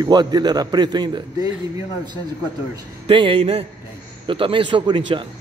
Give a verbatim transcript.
O bigode dele era preto ainda? Desde mil novecentos e quatorze. Tem aí, né? Tem. Eu também sou corintiano.